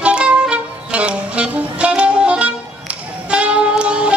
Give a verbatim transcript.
(no speech)